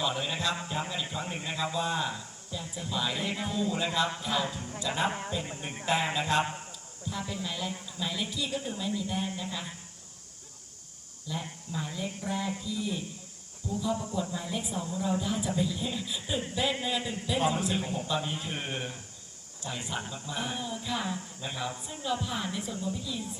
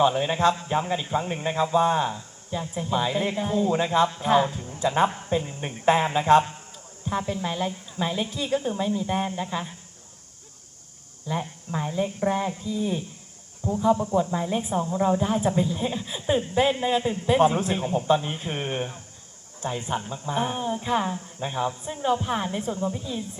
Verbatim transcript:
ก่อนเลยนะครับย้ำกันอีกครั้งหนึ่งนะครับว่าหมายเลขคู่นะครับเราถึงจะนับเป็นหนึ่งแต้มนะครับถ้าเป็นหมายเลขหมายเลขคี่ก็คือไม่มีแต้มนะคะและหมายเลขแรกที่ผู้เข้าประกวดหมายเลขสองของเราได้จะเป็นเลขตื่นเต้นนะคะตื่นเต้นความรู้สึกของผมตอนนี้คือใจสั่นมากๆค่ะนะครับซึ่งเราผ่านในส่วนของพิธี